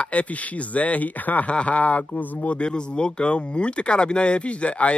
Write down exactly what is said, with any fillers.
F X R com os modelos loucão, muita carabina a F X R.